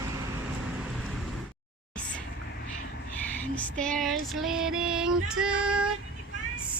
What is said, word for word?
And stairs leading to